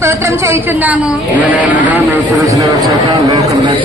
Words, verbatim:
స్తోత్రం చేయుచున్నాము.